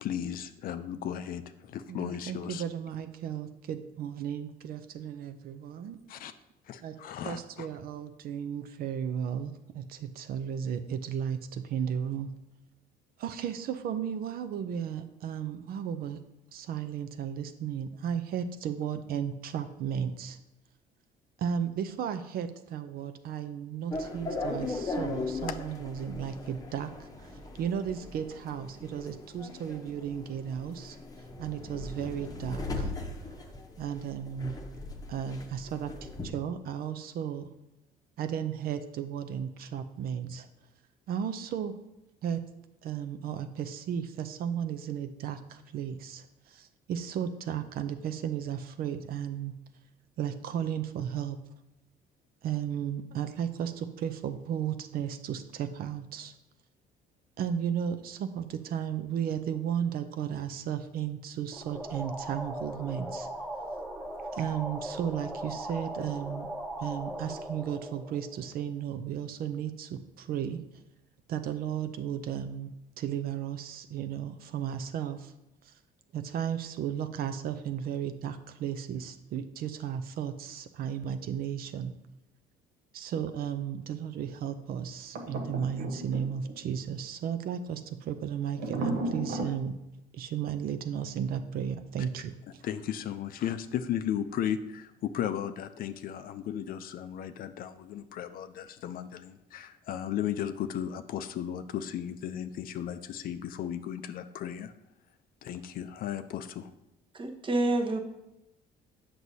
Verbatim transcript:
Please um, go ahead. The floor is Thank yours. Thank you, Brother Michael. Good morning. Good afternoon, everyone. At first, we are all doing very well. It's, it's always a, a delight to be in the room. Okay, so for me, while we were um, while we were silent and listening, I heard the word entrapment. Um, before I heard that word, I noticed or I saw someone was in like a dark, you know, this gatehouse. It was a two-story building gatehouse, and it was very dark. And um, um, I saw that picture. I also, I then heard the word entrapment. I also heard um, or I perceived that someone is in a dark place. It's so dark, and the person is afraid and like calling for help. Um, I'd like us to pray for boldness to step out. And you know, some of the time we are the one that got ourselves into such entanglements. Um, so like you said, um, um, asking God for grace to say no, we also need to pray that the Lord would um, deliver us, you know, from ourselves. At times we lock ourselves in very dark places due to our thoughts, our imagination. So um, the Lord will help us in the mighty name of Jesus. So I'd like us to pray, Brother Michael, and please, um, if you mind leading us in that prayer. Thank you. Thank you so much. Yes, definitely we'll pray. We'll pray about that. Thank you. I'm going to just um, write that down. We're going to pray about that, Sister Magdalene. Uh, let me just go to Apostle Watosi if there's anything she would like to say before we go into that prayer. Thank you. Hi, Apostle. Good day, everyone.